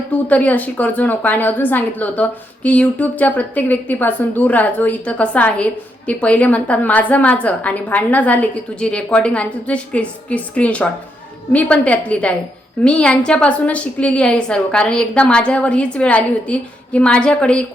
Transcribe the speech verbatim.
तू तरी अशी कर्जू नको. आणि अजून सांगितलं होतं की यूट्यूबच्या प्रत्येक व्यक्तीपासून दूर राहायचो. इथं कसं आहे की पहिले म्हणतात माझं माझं आणि भांडणं झाले की तुझी रेकॉर्डिंग आणि तुझे स्क्रीनशॉट. मी पण त्यातलीच आहे. मी यांच्यापासूनच शिकलेली आहे सर्व. कारण एकदा माझ्यावर हीच वेळ आली होती की माझ्याकडे